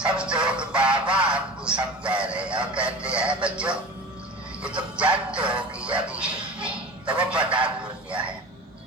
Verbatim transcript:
सब तो बाबा आपको समझा रहे हैं और कहते हैं बच्चों ये तुम जानते हो कि अभी तब बड़ा दुनिया है,